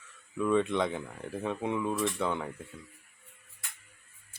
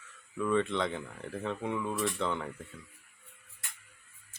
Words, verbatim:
লুরোয়েট লাগে না, এটা এখানে কোনো লুরোয়েট দেওয়া নাই দেখেন।